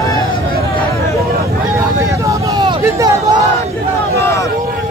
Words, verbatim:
जिंदाबाद जिंदाबाद